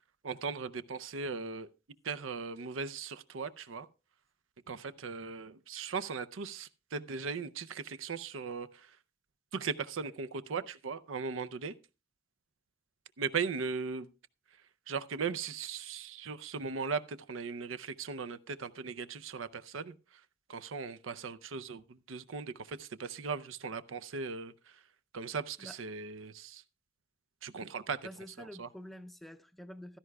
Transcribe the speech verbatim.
entendre des pensées euh, hyper euh, mauvaises sur toi, tu vois. Et qu'en fait, euh, je pense qu'on a tous peut-être déjà eu une petite réflexion sur euh, toutes les personnes qu'on côtoie, tu vois, à un moment donné. Mais pas une... Genre que même si sur ce moment-là, peut-être on a eu une réflexion dans notre tête un peu négative sur la personne, qu'en soi on passe à autre chose au bout de deux secondes et qu'en fait c'était pas si grave, juste on l'a pensé euh, comme ça parce que Bah, c'est... Tu contrôles pas tes bah, c'est pensées ça en le soi. problème, c'est être capable de faire